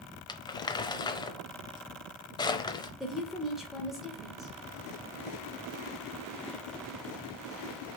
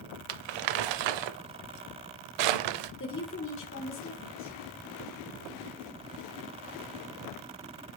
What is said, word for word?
The view from each home is different.